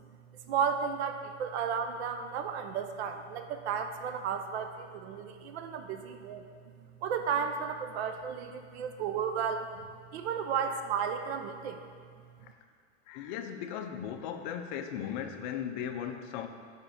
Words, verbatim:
Small thing that people around them never understand, like the times when a housewife feels lonely even in a busy home, or the times when a professional leader feels overwhelmed even while smiling in a meeting. Yes, because both of them face moments when they want some